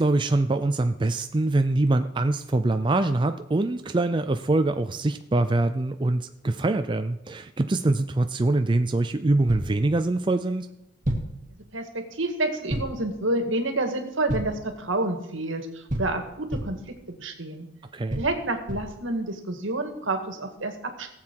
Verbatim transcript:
glaube ich, schon bei uns am besten, wenn niemand Angst vor Blamagen hat und kleine Erfolge auch sichtbar werden und gefeiert werden. Gibt es denn Situationen, in denen solche Übungen weniger sinnvoll sind? Also Perspektivwechselübungen sind we- weniger sinnvoll, wenn das Vertrauen fehlt oder akute Konflikte bestehen. Okay. Direkt nach belastenden Diskussionen braucht es oft erst Abstand.